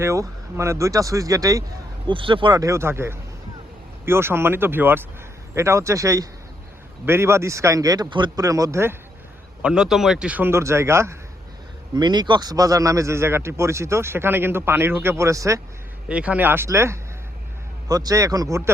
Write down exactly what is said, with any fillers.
ঢেউ মানে দুইটা সুইচ গেটেই উপসে পড়া ঢেউ থাকে। প্রিয় সম্মানিত ভিউয়ার্স, এটা হচ্ছে সেই বেরিবাদ স্কাইন গেট, ফরিদপুরের মধ্যে অন্যতম একটি সুন্দর জায়গা। মিনি কক্সবাজার নামে যে জায়গাটি পরিচিত, সেখানে কিন্তু পানি ঢুকে পড়েছে। এখানে আসলে হচ্ছে এখন ঘুরতে